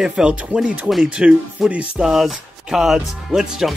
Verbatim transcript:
A F L twenty twenty-two footy stars cards. Let's jump